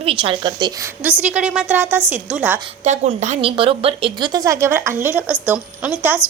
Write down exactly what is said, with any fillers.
विचार करते. दुसरीकडे मात्र आता सिद्धूला त्या गुंडांनी बरोबर योग्य त्या जागेवर आणलेलं असतं आणि त्याच